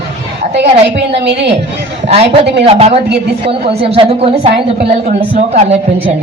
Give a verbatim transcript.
అత్తయ్య గారు అయిపోయిందా మీది? అయిపోతే మీరు ఆ భగవద్గీత తీసుకొని కొంచెం చదువుకొని సాయంత్రం పిల్లలకు రెండు శ్లోకాలు నేర్పించండి.